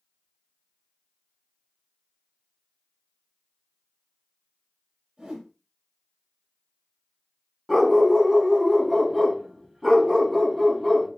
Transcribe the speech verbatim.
(no speech)